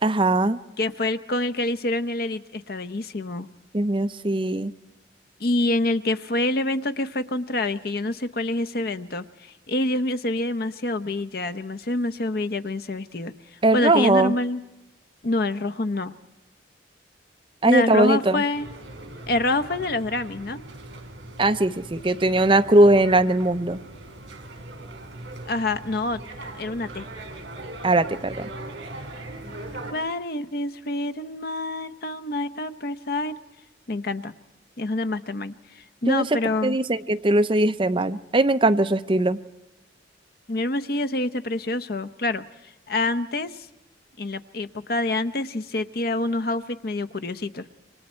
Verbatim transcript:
Ajá, que fue el con el que le hicieron el edit, está bellísimo. Dios mío, sí. Y en el que fue el evento que fue con Travis, que yo no sé cuál es ese evento. Y Dios mío, se veía demasiado bella, demasiado, demasiado bella con ese vestido. El Bueno, que ya rojo. normal. No, el rojo no. Ay, No, el está rojo bonito. fue. El rojo fue el de los Grammys, ¿no? Ah, sí, sí, sí, que tenía una cruz en, la, en el mundo. Ajá, no, era una T. Álate, perdón. What if it's written mine on my upper side? Me encanta. Es una mastermind. Yo no No, sé por qué pero dicen que Taylor Swift está mal. A mí me encanta su estilo. mi hermosilla se viste precioso. Claro, antes, en la época de antes, sí se tiraba unos outfits medio curiositos.